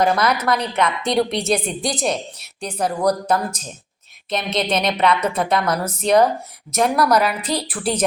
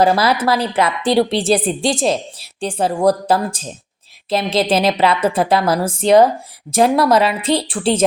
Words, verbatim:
પરમાત્માની પ્રાપ્તિરૂપી જે સિદ્ધિ છે તે સર્વોત્તમ છે, કેમ કે તેને પ્રાપ્ત થતાં મનુષ્ય જન્મ મરણથી છૂટી જાય